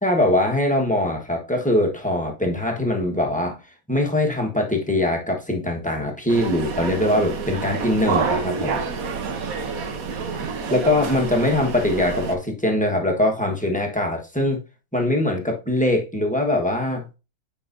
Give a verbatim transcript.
ถ้าแบบว่าให้เรามองอะครับก็คือทองอะเป็นธาตุที่มันแบบว่าไม่ค่อยทำปฏิกิริยากับสิ่งต่างๆอะพี่หรือเราเรียกได้ว่าแบบเป็นการอินเนอร์อะครับผม แล้วก็มันจะไม่ทำปฏิกิริยากับออกซิเจนด้วยครับแล้วก็ความชื้นในอากาศซึ่งมันไม่เหมือนกับเหล็กหรือว่าแบบว่า